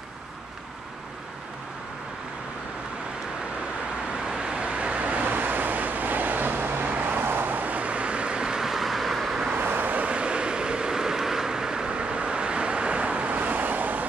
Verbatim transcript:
(no speech)